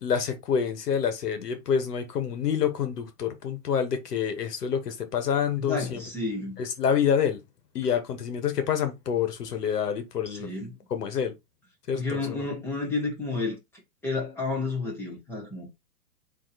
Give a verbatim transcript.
la secuencia de la serie, pues no hay como un hilo conductor puntual de que esto es lo que esté pasando, Exacto, siempre sí, es la vida de él y acontecimientos que pasan por su soledad y por el- sí. cómo es él, Porque ¿cierto? uno, Eso, uno, uno entiende como el, el a dónde es su objetivo, ¿sabes? Como